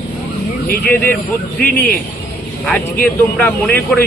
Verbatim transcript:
নিজেদের বুদ্ধি নিয়ে আজকে তোমরা মনে করে